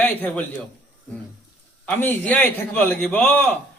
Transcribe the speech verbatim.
জীয়াই থাকিব দিয়ক। আমি জীয়াই থাকিব লাগিব।